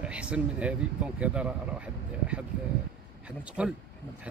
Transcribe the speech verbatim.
احسن من هذه. دونك هذا راه واحد واحد واحد الثقل.